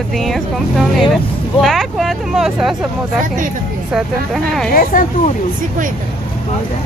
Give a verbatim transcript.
Como estão lindas. Tá quanto, moça? Essa muda aqui? setenta reais. É Centúrio. cinquenta.